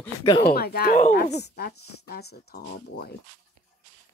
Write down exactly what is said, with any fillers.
Go. Oh my god, go. that's that's that's a tall boy.